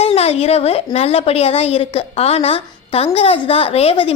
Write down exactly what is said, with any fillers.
முதல் நாள் இரவு நல்லபடியாக தான் இருக்குது. ஆனால் தங்கராஜ் தான் ரேவதி